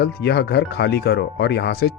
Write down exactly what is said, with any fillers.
यह घर खाली करो और यहाँ से